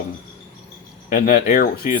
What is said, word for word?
and that air, see,